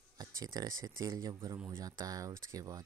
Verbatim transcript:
अच्छी तरह से तेल जब गर्म हो जाता है और उसके बाद